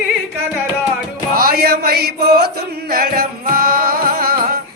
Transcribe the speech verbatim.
కనరాడు మాయమైపోతున్నడమ్మా